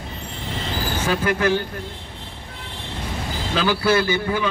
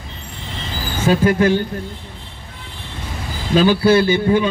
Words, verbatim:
സത്യത്തിൽ നമുക്ക് ലഭ്യമാണ്.